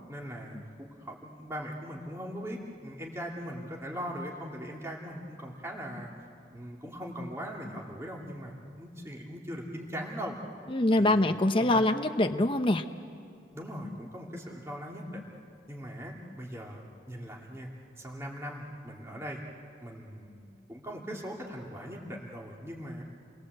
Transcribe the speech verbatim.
nên là họ ba mẹ của mình cũng không có biết em trai của mình có thể lo được hay không, tại vì em trai của mình cũng còn khá là cũng không còn quá là nhỏ tuổi đâu, nhưng mà cũng suy nghĩ cũng chưa được chín chắn đâu. Ừm, nên ba mẹ cũng sẽ lo lắng nhất định, đúng không nè? Đúng rồi, cũng có một cái sự lo lắng nhất định. Nhưng mà á, bây giờ nhìn lại nha, sau 5 năm mình ở đây, mình cũng có một cái số cái thành quả nhất định rồi, nhưng mà